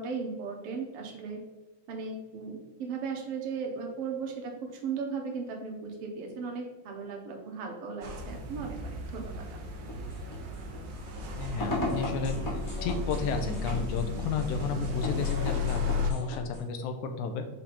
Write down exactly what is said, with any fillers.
ওটাই ইম্পোর্টেন্ট আসলে মানে উম কিভাবে আসলে যে আ করব সেটা খুব সুন্দরভাবে কিন্তু আপনি বুঝিয়ে দিয়েছেন। অনেক ভালো লাগলো এবং হালকাও লাগছে এখন। অনেক, অনেক ধন্যবাদ আপনাকে। হ্যাঁ, আপনি আসলে ঠিক পথে আছেন। কারণ যতক্ষণ আ যখন আপনি বুঝে গেছেন যে আসলে আপনার সমস্যা আছে, আপনাকে সলভ করতে হবে